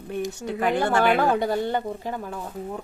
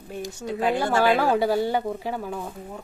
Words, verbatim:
Waste നല്ല മണം ഉണ്ട്, നല്ല കൂർക്കയുടെ മണമാണ്.